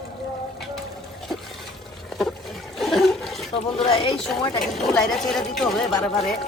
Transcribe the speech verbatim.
তো বন্ধুরা এই সময়টা কিন্তু লাইরা ছেড়ে দিতে হবে বারে বারে,